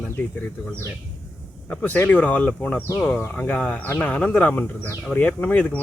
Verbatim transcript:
நன்றி தெரிவித்துக் கொள்கிறேன். அப்போ சேலியூர் ஹாலில் போனப்போ அங்கே அண்ணா அனந்தராமன் இருந்தார். அவர் ஏற்கனவே இதுக்கு